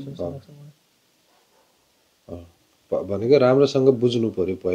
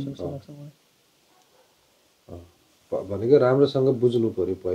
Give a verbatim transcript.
भनेको राम्रोसँग बुझ्नु पर्यो।